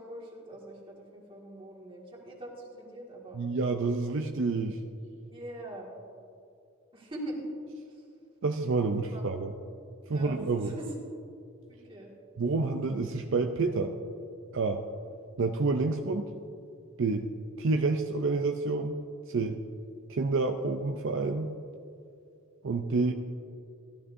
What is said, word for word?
Bullshit, also ich werde auf jeden Fall Hormone nehmen. Ich habe eh dazu tendiert, aber. Ja, das ist richtig. Yeah. Das ist mal eine gute Frage. fünfhundert Euro. Okay. Worum handelt es sich bei PETA? A. Natur-Linksbund. B. Tierrechtsorganisation. C. Kinder-Open-Verein. Und D.